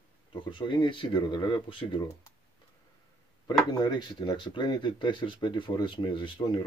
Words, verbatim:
Το χρυσό είναι σίδερο, δηλαδή από σίδερο. Πρέπει να ρίξετε, να ξεπλένετε τέσσερις πέντε φορές με ζεστό νερό